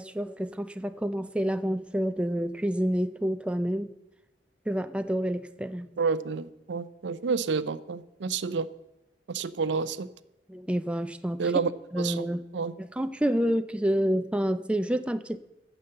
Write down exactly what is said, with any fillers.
sûr que quand tu vas commencer l'aventure de cuisiner tout toi-même, tu vas adorer l'expérience. Ouais, ouais, ouais. Ouais, je vais essayer donc. Ouais. Merci bien. Merci pour la recette. Et ben, je t'en Et la prie. motivation. euh, Ouais. Quand tu veux, que, enfin, c'est juste un petit